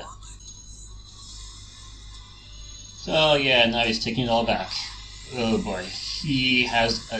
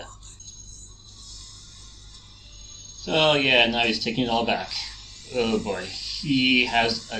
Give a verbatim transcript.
So yeah, now he's taking it all back. Oh boy, he has a